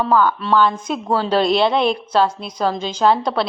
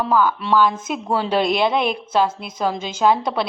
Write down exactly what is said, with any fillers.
मा मानसिक गोंधळ याला एक चाचणी समजून शांतपणे